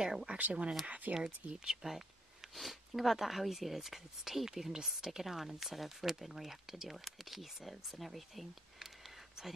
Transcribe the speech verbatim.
They're actually one and a half yards each, but think about that, how easy it is, because it's tape. You can just stick it on instead of ribbon where you have to deal with adhesives and everything.